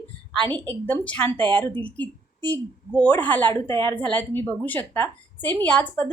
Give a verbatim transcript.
आणि एकदम छान तयार होतील. किती गोड हा लाडू तयार झाला आहे तुम्ही बघू शकता. सेम याच पद्धतीने